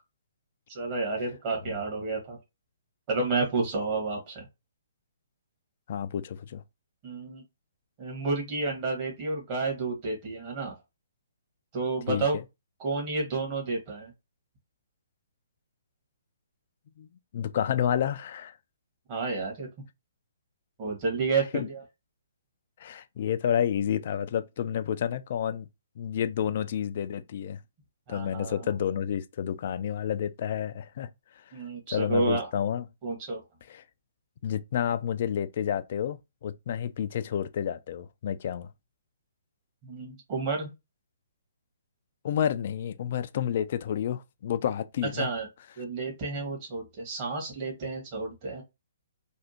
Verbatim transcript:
चलो यार, ये तो काफी हार्ड हो गया था। चलो मैं पूछता हूँ अब आपसे। हाँ पूछो पूछो। हम्म, मुर्गी अंडा देती है और गाय दूध देती है है ना? तो ठीक बताओ है। कौन ये दोनों देता है? दुकान वाला। हाँ यार, ये तो बहुत जल्दी गैस कर लिया। ये थोड़ा इजी था, मतलब तुमने पूछा ना कौन ये दोनों चीज दे देती है, तो मैंने सोचा हाँ। दोनों चीज तो दुकान ही वाला देता है। हम्म, चलो मैं चलो आप पूछता हूँ हाँ। पूछो। जितना आप मुझे लेते जाते हो उतना ही पीछे छोड़ते जाते हो, मैं क्या हूँ? हम्म, उम्र। उम्र नहीं, उम्र तुम लेते थोड़ी हो, वो तो आती है अच्छा, ना। जो लेते हैं वो छोड़ते हैं, सांस लेते हैं छोड़ते हैं।